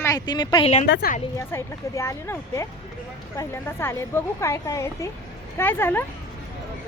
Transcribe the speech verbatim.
माहिती मी पहिल्यांदाच आली या साईडला, कधी आली नव्हते, पहिल्यांदाच आले. बघू काय काय आहे ते. काय झालं